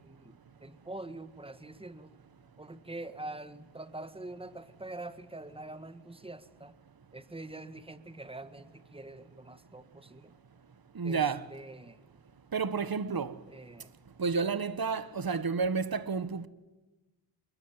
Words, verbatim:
el, el podio, por así decirlo, porque al tratarse de una tarjeta gráfica de una gama entusiasta, este ya es de gente que realmente quiere lo más top posible. Ya. Este, Pero por ejemplo, eh, pues yo la neta, o sea, yo me armé esta compu